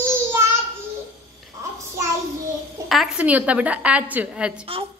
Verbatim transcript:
x नहीं होता बेटा, एच एच